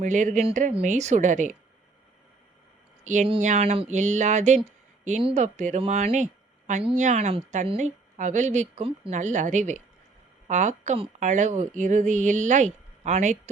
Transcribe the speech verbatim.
மிளிர்கின்ற மெய்சுடரே, எஞ்ஞானம் இல்லாதேன் இன்பப் பெருமானே, அஞ்ஞானம் தன்னை அகழ்விக்கும் நல் அறிவே, ஆக்கம் அளவு இறுதியில்லாய் அனைத்து